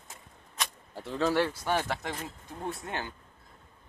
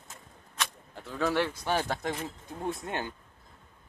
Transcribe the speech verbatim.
A to wygląda jak stary, tak tak tu był, nie wiem.